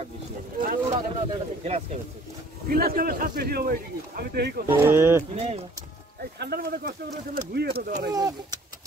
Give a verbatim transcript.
আমি তো এই কথা ঠান্ডার মধ্যে কষ্ট করে ঘুরিয়ে তো দেওয়া